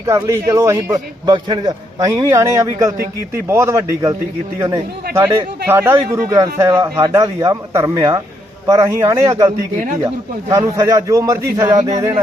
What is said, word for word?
ਕਰ ਲਈ ਚਲੋ ਅਸੀਂ ਬਖਸ਼ਣ ਅਸੀਂ ਵੀ ਆਣੇ ਆ ਵੀ ਗਲਤੀ ਕੀਤੀ, ਬਹੁਤ ਵੱਡੀ ਗਲਤੀ ਕੀਤੀ ਉਹਨੇ। ਸਾਡੇ ਸਾਡਾ ਵੀ ਗੁਰੂ ਗ੍ਰੰਥ ਸਾਹਿਬ ਆ, ਸਾਡਾ ਵੀ ਆ ਧਰਮ ਆ, ਪਰ ਅਸੀਂ ਆਣੇ ਆ ਗਲਤੀ ਕੀਤੀ ਆ, ਸਾਨੂੰ ਸਜ਼ਾ ਜੋ ਮਰਜ਼ੀ ਸਜ਼ਾ ਦੇ ਦੇਣ।